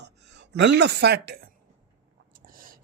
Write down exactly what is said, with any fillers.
நல்ல ஃபேட்டு.